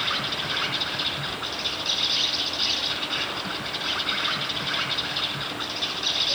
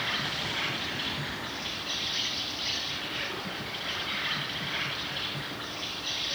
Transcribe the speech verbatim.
(no speech)